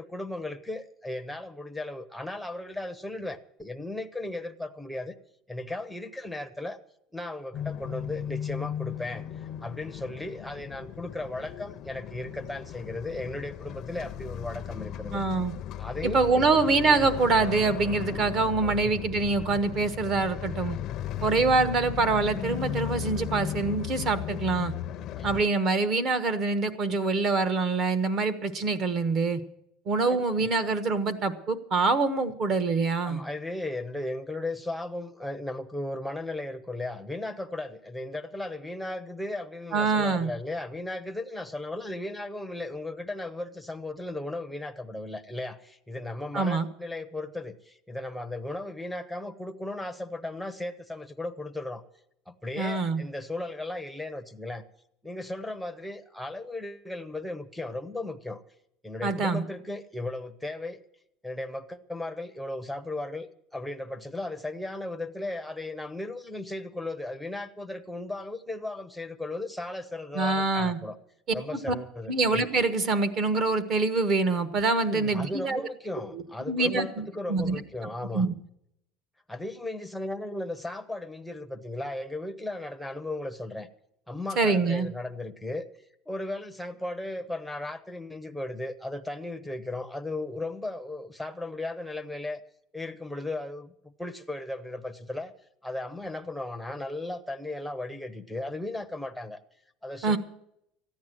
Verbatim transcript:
குடும்பங்களுக்கு என்னால முடிஞ்ச அளவு ஆனால் அவர்கள்ட்ட அத சொல்லிடுவேன். என்னைக்கும் நீங்க எதிர்பார்க்க முடியாது. என்னைக்காவது இருக்கிற நேரத்துல நான் உங்ககிட்ட கொண்டு வந்து நிச்சயமா குடுப்பேன். அப்படின்னு சொல்லி அதை நான் குடுக்கிற வழக்கம் எனக்கு இருக்கத்தான் செய்கிறது. என்னுடைய குடும்பத்திலே அப்படி ஒரு வழக்கம் இருக்கிறது. ஆ. இப்ப அதையும் உணவு வீணாகக் கூடாது அப்படிங்கிறதுக்காக உங்க மனைவி கிட்ட நீங்க உட்கார்ந்து பேசுறதா இருக்கட்டும். குறைவா இருந்தாலும் பரவால்ல. திரும்ப திரும்ப செஞ்சு பா செஞ்சு சாப்பிட்டுக்கலாம். அப்படிங்கிற மாரி வீணாகறதுலேருந்து கொஞ்சம் வெளில வரலாம்ல. இந்த மாரி பிரச்சனைகள்லேருந்து. உணவும் வீணாகறது ரொம்ப தப்பு. பாவமும் கூட இல்லையா? ஆமா. இது என்னுடைய எங்களுடைய சுவாபம் அ நமக்கு ஒரு மனநிலை இருக்கும் இல்லையா? வீணாக்கக் கூடாது. அது இந்த இடத்துல அது வீணாகுது அப்படின்னு நான் சொல்ல வரல ஆ. இல்லையா? வீணாகுதுன்னு நான் சொல்ல வரல. அது வீணாகவும் இல்லை. உங்ககிட்ட நான் விவரிச்ச சம்பவத்துல இந்த உணவு வீணாக்கப்படவில்லை இல்லையா? இது நம்ம ஆமா. மனநிலையை பொறுத்தது. இத நம்ம அந்த உணவு வீணாக்காம குடுக்கணும்னு ஆசைப்பட்டோம்னா, சேர்த்து சமைச்சு கூட குடுத்துடுறோம். அப்படியே ஆ. இந்த சூழல்கள்லாம் இல்லைன்னு வச்சுக்கங்களேன். நீங்க சொல்ற மாதிரி அளவீடுகள் என்பது முக்கியம். ரொம்ப முக்கியம். என்னுடைய அதான். குடும்பத்திற்கு இவ்வளவு தேவை. என்னுடைய மக்கமார்கள் இவ்வளவு சாப்பிடுவார்கள். அப்படின்ற பட்சத்துல அது சரியான விதத்திலே அதை நாம் நிர்வாகம் செய்து கொள்வது. அது வீணாக்குவதற்கு முன்பாகவே நிர்வாகம் செய்து கொள்வது சால ஆ. சிறந்ததாக காணப்படும். ரொம்ப ஏன்னா சிறந்தது. எவ்வளோ ம். பேருக்கு சமைக்கணுங்கிற ஒரு தெளிவு வேணும். அப்பதான் வந்து ம். இந்த அது ரொம்ப வீணாகறது முக்கியம். அது குடும்பத்துக்கு வீணாகறத ரொம்ப முதல்ல முக்கியம். ஆமா. தடுக்கணும். அதையும் மிஞ்சி சில நேரங்கள்ல இந்த சாப்பாடு மிஞ்சிருது பார்த்தீங்களா? எங்க வீட்ல நடந்த அனுபவங்கள சொல்றேன். அம்மா காலத்துல சரிங்க. இது நடந்திருக்கு. ஒரு வேளை சாப்பாடு இப்ப நான் ராத்திரி மிஞ்சி போயிடுது. அத தண்ணி ஊத்தி வைக்கிறோம். அது ரொம்ப ஒ சாப்பிட முடியாத நிலைமையில இருக்கும் பொழுது, அது பு புளிச்சு போயிடுது அப்படின்ற பட்சத்துல, அத அம்மா என்ன பண்ணுவாங்கன்னா, நல்லா தண்ணி எல்லாம் வடிகட்டிட்டு, அது வீணாக்க மாட்டாங்க. அத ஆ. சுத்